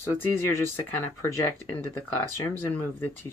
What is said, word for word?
So it's easier just to kind of project into the classrooms and move the teacher